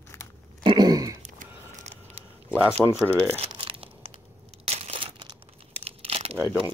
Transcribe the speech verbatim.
Last one for today. I don't